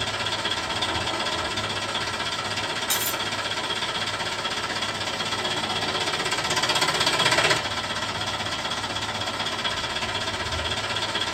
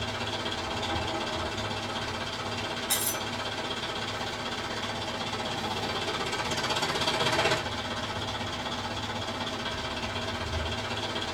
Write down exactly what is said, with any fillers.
(no speech)